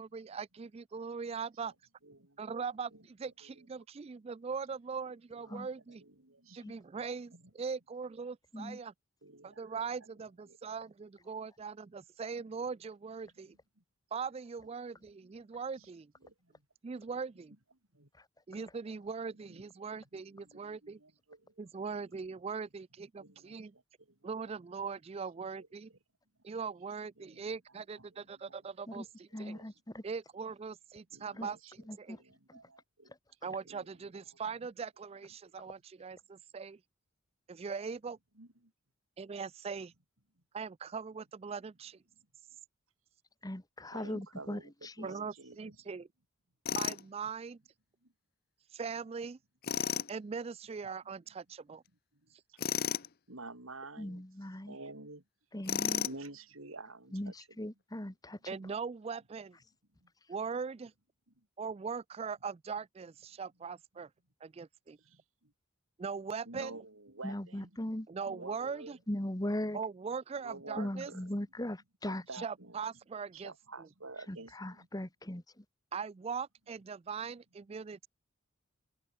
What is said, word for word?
glory. I give you glory, Abba. Rabba, the King of Kings, the Lord of Lords. You are worthy to be praised. Eh, Korosaya. From the rising of the sun to the going down of the same, Lord, you're worthy. Father, you're worthy. He's worthy. He's worthy. Isn't he worthy? He's worthy. He's worthy. He's worthy. You're worthy, King of Kings, Lord of Lords. You are worthy. You are worthy. Eh, kadadadadadadadabosite. Eh, korositabasite. I want y'all to do these final declarations. I want you guys to say, if you're able, amen, say, I am covered with the blood of Jesus. I am covered with the blood of Jesus. My mind, family, and ministry are untouchable. My mind, My family, family, ministry are untouchable. Are untouchable. And no weapon, word, or worker of darkness shall prosper against me. No weapon, no weapon, no word, no word, or worker of darkness, worker of darkness shall prosper against me. Shall prosper against me. I walk in divine immunity.